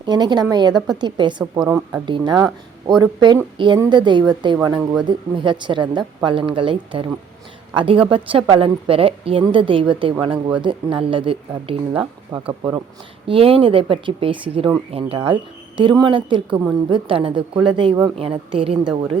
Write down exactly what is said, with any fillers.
இன்றைக்கி நம்ம எதை பற்றி பேச போகிறோம் அப்படின்னா, ஒரு பெண் எந்த தெய்வத்தை வணங்குவது மிகச்சிறந்த பலன்களை தரும், அதிகபட்ச பலன் பெற எந்த தெய்வத்தை வணங்குவது நல்லது அப்படின்னு தான் பார்க்க போகிறோம். ஏன் இதை பற்றி பேசுகிறோம் என்றால், திருமணத்திற்கு முன்பு தனது குலதெய்வம் என தெரிந்த ஒரு